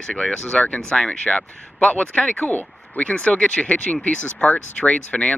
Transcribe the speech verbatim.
basically. This is our consignment shop. But what's kind of cool, we can still get you hitching pieces, parts, trades, finance.